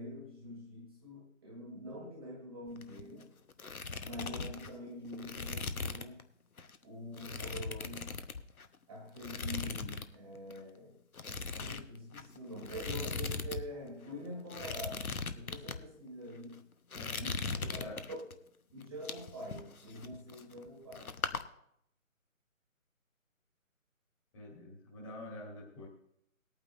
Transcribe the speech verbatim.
de jiu-jitsu, eu não me lembro o nome dele, mas eu lembro também que ele o aquele é, eu esqueci o nome dele, eu acho que é William Colorado, depois você pesquisa aí, e Jungle Fire, ele venceu o Jungle Fire. Beleza, vou dar uma olhada depois.